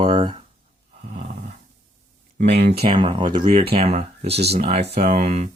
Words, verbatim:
Or uh, main camera or the rear camera. This is an iPhone